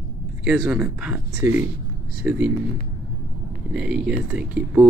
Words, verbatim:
If you guys want a part two, so then, you know, you guys don't get bored.